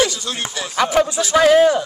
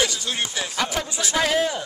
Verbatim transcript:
Who you think? I purpose this right here.